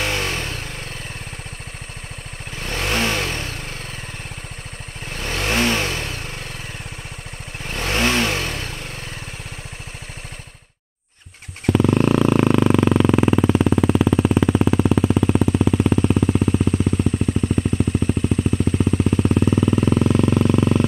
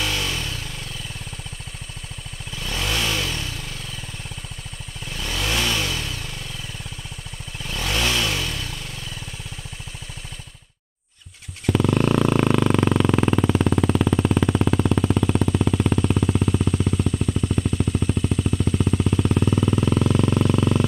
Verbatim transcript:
(no speech)